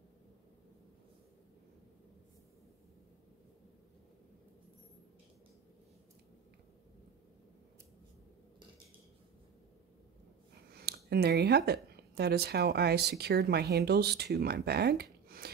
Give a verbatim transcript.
And there you have it. That is how I secured my handles to my bag.